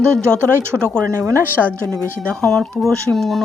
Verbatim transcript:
কিন্তু যতটাই ছোট করে নেবে না, স্বাদ জন্য বেশি। দেখো আমার পুরো শিমগুলো